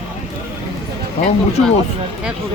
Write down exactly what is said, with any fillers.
Tamam, buçuk olsun.